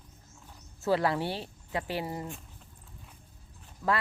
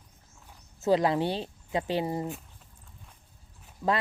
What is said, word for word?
ส่วนหลังนี้จะเป็นบ้าน